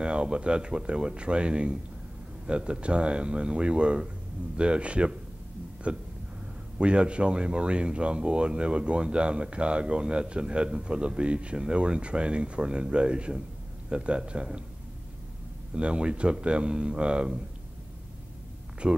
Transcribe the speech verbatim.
now, but that's what they were training at the time, and we were their ship. That we had so many Marines on board, and they were going down the cargo nets and heading for the beach, and they were in training for an invasion at that time. And then we took them um,